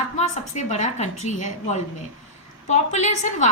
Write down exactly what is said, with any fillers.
पांचवा सबसे बड़ा कंट्री है वर्ल्ड में। पॉपुलेशन